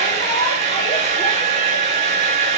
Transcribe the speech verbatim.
(no speech)